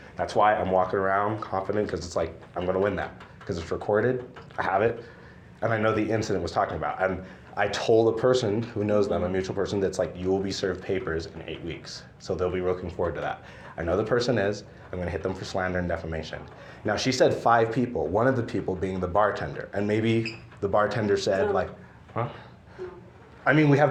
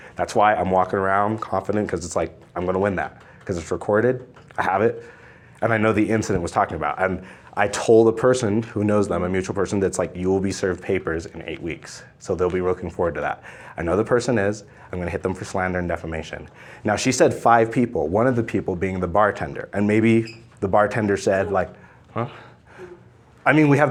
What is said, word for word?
That's why I'm walking around confident, because it's like, I'm gonna win that. Because it's recorded, I have it, and I know the incident was talking about. And I told a person who knows them, a mutual person, that's like, you will be served papers in eight weeks. So they'll be looking forward to that. I know the person is, I'm gonna hit them for slander and defamation. Now she said five people, one of the people being the bartender. And maybe the bartender said like, huh? I mean, we have